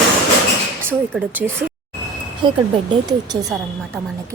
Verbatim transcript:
So ఇక్కడ వచ్చేసి ఇక్కడ బెడ్ అయితే ఇచ్చేసారనమాట మనకి.